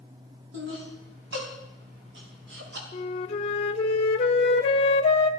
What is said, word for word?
(no speech)